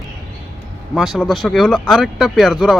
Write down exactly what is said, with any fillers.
মাশাআল্লাহ দর্শক, এ হলো আরেকটা পেয়ার জোড়া